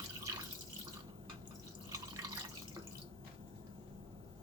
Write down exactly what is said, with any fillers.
(no speech)